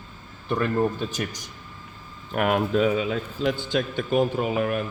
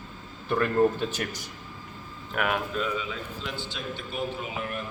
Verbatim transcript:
to remove the chips. And uh, let, let's check the controller and